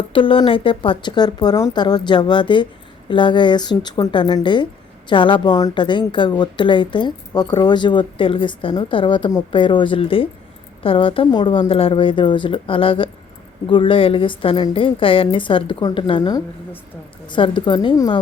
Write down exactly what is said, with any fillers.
ఒత్తుల్లోనైతే పచ్చకర్పూరం తర్వాత జవ్వాది ఇలాగ వేసి ఉంచుకుంటానండి, చాలా బాగుంటుంది. ఇంకా ఒత్తులు అయితే ఒకరోజు ఒత్తి వెలిగిస్తాను, తర్వాత ముప్పై రోజులది, తర్వాత మూడు వందల అరవై ఐదు రోజులు అలాగ గుళ్ళో వెలిగిస్తానండి. ఇంకా అవన్నీ సర్దుకుంటున్నాను, సర్దుకొని మా